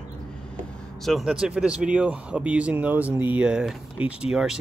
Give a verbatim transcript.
So that's it for this video. I'll be using those in the uh, H D R